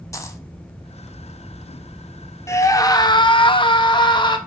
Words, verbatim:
(no speech)